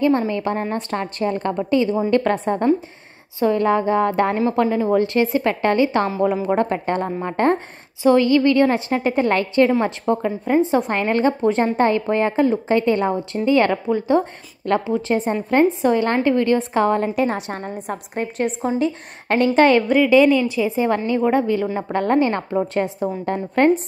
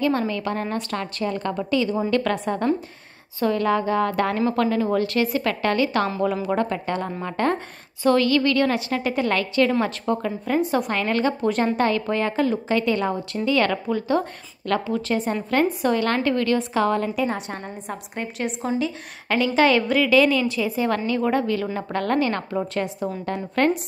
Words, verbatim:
మనం ఏ పనన్నా స్టార్ట్ చేయాలి కాబట్టి ఇదిగోండి ప్రసాదం. సో ఇలాగా దానిమ్మ పండుని ఒలిచేసి పెట్టాలి, తాంబూలం కూడా పెట్టాలన్నమాట. సో ఈ వీడియో నచ్చినట్టయితే లైక్ చేయడం మర్చిపోకండి ఫ్రెండ్స్. సో ఫైనల్గా పూజ అంతా అయిపోయాక లుక్ అయితే ఇలా వచ్చింది, ఎర్రపూలతో ఇలా పూజ చేశాను ఫ్రెండ్స్. సో ఇలాంటి వీడియోస్ కావాలంటే నా ఛానల్ని సబ్స్క్రైబ్ చేసుకోండి. అండ్ ఇంకా ఎవ్రీడే నేను చేసేవన్నీ కూడా వీలున్నప్పుడల్లా నేను అప్లోడ్ చేస్తూ ఉంటాను ఫ్రెండ్స్.